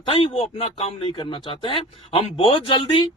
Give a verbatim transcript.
ही वो अपना काम नहीं करना चाहते हैं। हम बहुत जल्दी